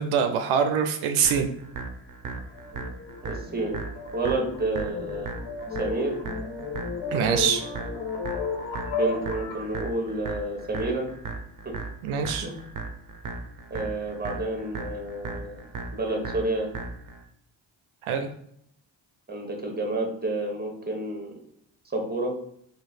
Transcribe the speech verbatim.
ابدأ بحرف السين. السين. ولد آه، سمير. ماشي. بنت ممكن نقول آه، سميرة. ماشي. آه، بعدين آه، بلد سوريا. حلو. عندك الجماد آه، ممكن سبورة.